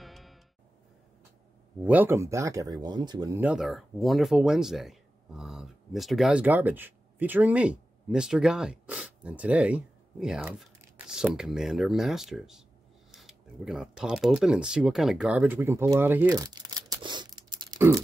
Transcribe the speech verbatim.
Welcome back, everyone, to another wonderful Wednesday. Uh, Mister Guy's Garbage, featuring me, Mister Guy. And today, we have some Commander Masters. And we're going to pop open and see what kind of garbage we can pull out of here.